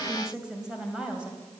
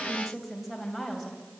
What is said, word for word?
between six and seven miles